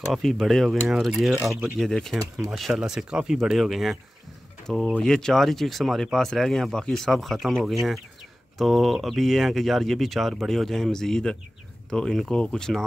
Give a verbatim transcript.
काफ़ी बड़े हो गए हैं। और ये अब ये देखें माशाल्लाह से काफ़ी बड़े हो गए हैं। तो ये चार ही चिक्स हमारे पास रह गए हैं, बाकी सब ख़त्म हो गए हैं। तो अभी ये हैं कि यार ये भी चार बड़े हो जाएं मज़ीद, तो इनको कुछ नाम